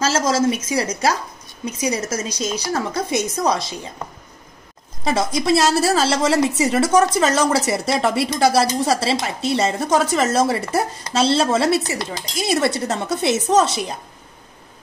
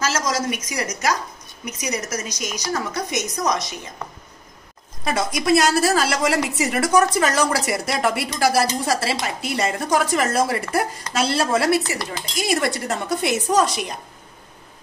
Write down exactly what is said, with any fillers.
നല്ലപോലെ ഒന്ന് മിക്സ് ചെയ്തെടുക്കുക. മിക്സ് ചെയ്തെടുത്തതിന് ശേഷം നമുക്ക് ഫേസ് വാഷ് ചെയ്യാം കേട്ടോ. ഇപ്പം ഞാനത് നല്ലപോലെ മിക്സ് ചെയ്തിട്ടുണ്ട്. കുറച്ച് വെള്ളവും കൂടെ ചേർത്ത് കേട്ടോ. ബീറ്റ്റൂട്ട് അത് ആ ജ്യൂസ് അത്രയും പറ്റിയില്ലായിരുന്നു. കുറച്ച് വെള്ളവും കൂടെ എടുത്ത് നല്ലപോലെ മിക്സ് ചെയ്തിട്ടുണ്ട്. ഇനി ഇത് വെച്ചിട്ട് നമുക്ക് ഫേസ് വാഷ് ചെയ്യാം.